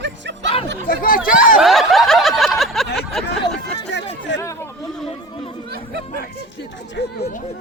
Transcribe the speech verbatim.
Захвачай!